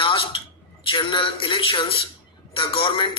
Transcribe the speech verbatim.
last general elections, the government